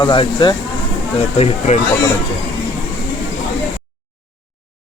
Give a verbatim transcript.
जायचं तर ही ट्रेन पकडायची.